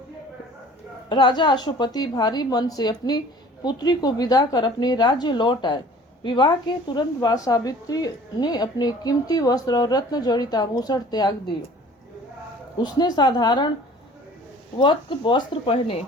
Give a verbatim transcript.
राजा अश्वपति भारी मन से अपनी पुत्री को विदा कर अपने राज्य लौट आए। विवाह के तुरंत बाद सावित्री ने अपने कीमती वस्त्र और रत्न जड़ित आभूषण त्याग दिए। उसने साधारण वस्त्र पहने